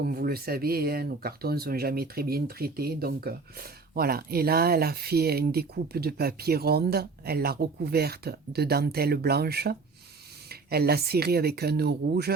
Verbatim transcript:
Comme vous le savez, hein, nos cartons ne sont jamais très bien traités, donc euh, voilà. Et là, elle a fait une découpe de papier ronde, elle l'a recouverte de dentelle blanche, elle l'a serrée avec un nœud rouge